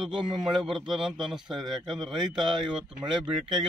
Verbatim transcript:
ಅದಕ್ಕೊಮ್ಮೆ ಮಳೆ ಬರ್ತದೆ ಅಂತ ಅನಿಸ್ತಾ ಇದೆ. ಯಾಕಂದ್ರೆ ರೈತ ಇವತ್ತು ಮಳೆ ಬೇಕಾಗಿಲ್ಲ.